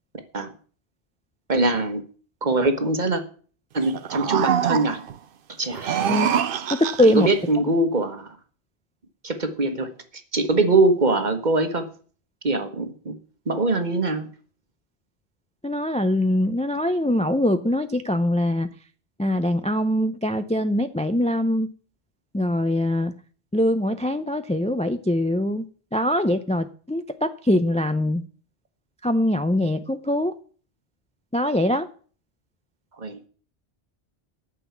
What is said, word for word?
À, vậy là cô ấy cũng rất là chăm chút bản thân à? Chà, chị có biết gu của khiếp thực quyền thôi. Chị có biết gu của cô ấy không? Kiểu mẫu là như thế nào? Nó nói là nó nói mẫu người của nó chỉ cần là à, đàn ông cao trên mét bảy mươi lăm, rồi à, lương mỗi tháng tối thiểu bảy triệu đó, vậy rồi tính cái cách hiền lành, không nhậu nhẹt hút thuốc đó, vậy đó. Ôi,